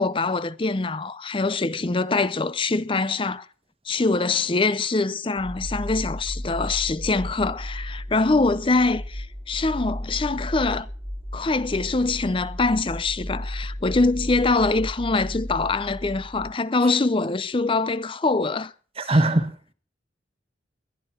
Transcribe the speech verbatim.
我把我的电脑还有水瓶都带走，去班上去我的实验室上三个小时的实践课。然后我在上上课快结束前的半小时吧，我就接到了一通来自保安的电话，他告诉我的书包被扣了。